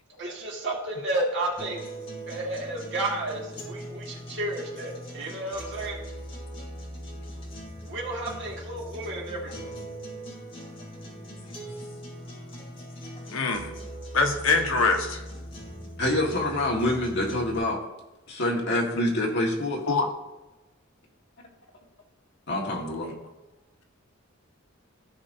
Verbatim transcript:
it's just something that I think as guys, we, we should cherish that. You know what I'm saying? We don't have to include women in everything. Hmm, that's interesting. Have you ever talked around women that talked about certain athletes that play sport? No, I'm talking about